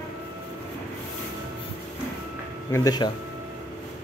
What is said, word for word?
Ganda siya.